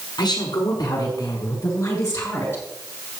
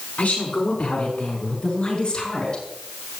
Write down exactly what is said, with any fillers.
I shall go about it then with the lightest heart,